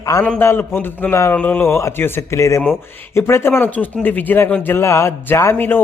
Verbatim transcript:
ఆనందాలను పొందుతున్న అనడంలో అతిశక్తి లేదేమో. ఇప్పుడైతే మనం చూస్తుంది విజయనగరం జిల్లా జామిలో